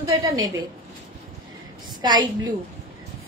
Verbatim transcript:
তো এটা নেবে স্কাই ব্লু